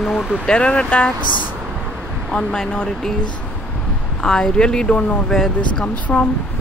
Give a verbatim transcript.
No to terror attacks on minorities. I really don't know where this comes from.